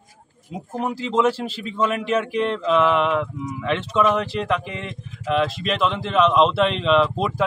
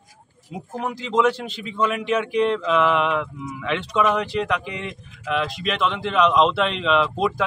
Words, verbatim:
মুখ্যমন্ত্রী বলেছেন civic ভলেন্টিয়ারকে arrest করা হয়েছে, তাকে সিবিআই তদন্তের আওতায় কোর্ট